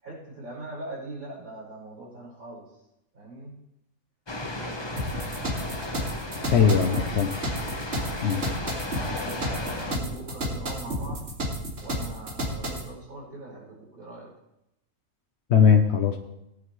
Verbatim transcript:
حتة الأمانة بقى دي لا، ده ده موضوع تاني خالص، فاهمني؟ ايوه فاهم. مم. فاحنا بكرة كده نقعد مع بعض، وأنا هصور شوية صور كده هيعجبوك، إيه رأيك؟ تمام خلاص.